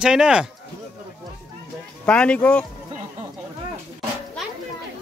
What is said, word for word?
छैन पानीको